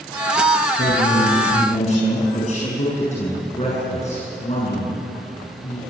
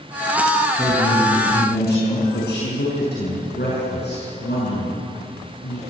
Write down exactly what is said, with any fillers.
But she looked at him, breathless, wondering.